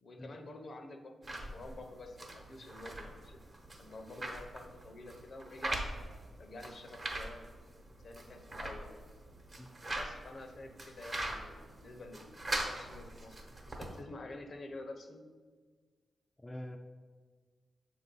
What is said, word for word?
وكمان برضو عندك برضو مروان بابلو، بس ابيوس الموضوع كان برضو فتره طويله كده ورجع رجع لي الشغف شويه تاني كان في الاول. بس فانا شايف كده يعني بالنسبه للمصري. انت بتسمع اغاني تانية غير درسي؟